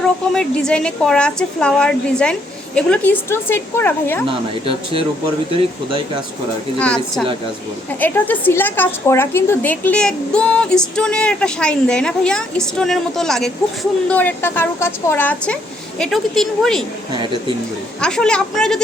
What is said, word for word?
রকমের ডিজাইনে করা আছে ফ্লাওয়ার ডিজাইন। এগুলো কি স্টোন সেট করা ভাইয়া? না না, এটা হচ্ছে রূপার ভিতরে খোদাই কাজ করা আর কি, যেটা সিলা কাজ বলে। এটা হচ্ছে সিলা কাজ করা, কিন্তু দেখলে একদম স্টোনের একটা শাইন দেয় না ভাইয়া, স্টোনের মতো লাগে। খুব সুন্দর একটা কারুকাজ করা আছে। এটাও কি তিন ভরি? হ্যাঁ, এটা তিন ভরি। আসলে আপনারা যদি